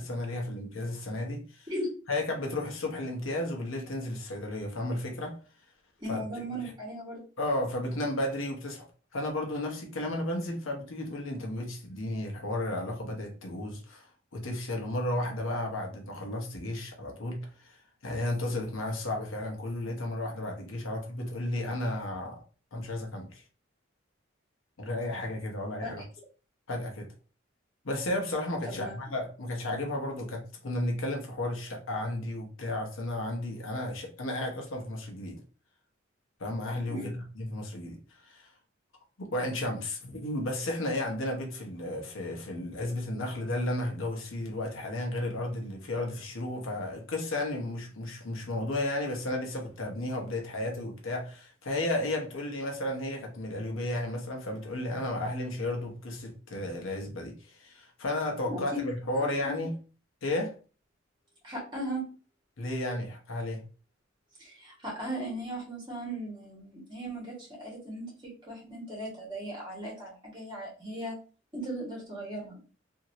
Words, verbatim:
السنة ليها في الامتياز السنة دي. هي كانت بتروح الصبح الامتياز وبالليل تنزل الصيدلية، فاهمة الفكرة؟ ف الموضوع مرهق عليها برضه. اه فبتنام بدري وبتصحى. فانا برضو نفس الكلام، انا بنزل فبتيجي تقول لي انت ما بقتش تديني الحوار، العلاقة بدأت تبوظ وتفشل. ومرة واحدة بقى بعد ما خلصت جيش على طول، يعني هي انتصرت معايا الصعب فعلا كله، لقيتها مرة واحدة بعد الجيش على طول بتقول لي انا انا مش عايز اكمل، من غير اي حاجة كده ولا اي حاجة، فجأة كده. بس هي بصراحة ما كانتش طب عاجبها، ما كانتش عاجبها برضه. كانت كنا بنتكلم في حوار الشقة عندي وبتاع، أصل أنا عندي أنا ش... أنا قاعد أصلا في مصر الجديدة، فاهم؟ أهلي وكده قاعدين في مصر الجديدة وعين شمس. بس إحنا إيه، عندنا بيت في ال... في في عزبة النخل ده اللي أنا هتجوز فيه دلوقتي حاليا، غير الأرض اللي في أرض في الشروق. فالقصة يعني مش مش مش موضوع يعني، بس أنا لسه كنت هبنيها وبداية حياتي وبتاع. فهي هي بتقول لي مثلا، هي كانت من القليوبية يعني مثلا، فبتقول لي أنا أهلي مش هيرضوا بقصة آه، العزبة دي. فانا توقعت من اكيد الحوار يعني ايه. حقها. ليه يعني حقها ليه؟ حقها لان هي واحده مثلا، هي ما جاتش قالت ان انت فيك واحد اتنين تلاته، ده هي علقت على حاجه هي هي انت تقدر تغيرها.